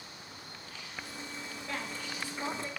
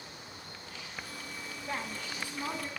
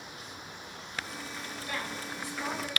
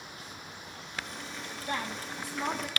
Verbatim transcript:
Then, small